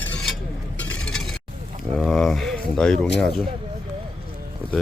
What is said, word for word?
야, 나이롱이 아주